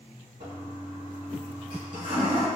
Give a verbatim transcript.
(no speech)